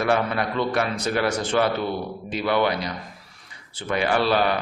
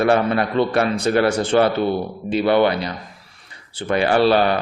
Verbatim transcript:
telah menaklukkan segala sesuatu di bawahnya, supaya Allah